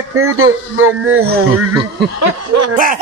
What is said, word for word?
puta la moja.